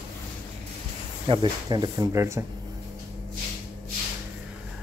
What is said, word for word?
आप देख सकते हैं डिफरेंट ब्रेड्स हैं।